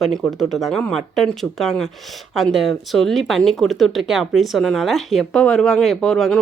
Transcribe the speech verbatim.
பண்ணி கொடுத்துட்ருந்தாங்க. மட்டன் சுக்காங்க, அந்த சொல்லி பண்ணி கொடுத்துட்ருக்கேன் அப்படின்னு சொன்னனால எப்போ வருவாங்க எப்போ வருவாங்கன்னு